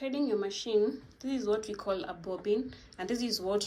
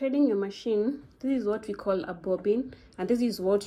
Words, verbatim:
threading your machine, this is what we call a bobbin, and this is what